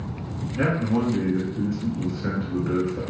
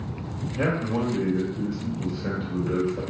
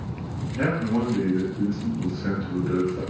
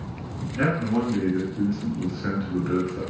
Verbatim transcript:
Captain one day that Vincent was sent to a bedside.